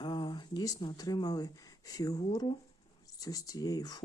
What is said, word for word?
а, дійсно отримали фігуру з цієї форми.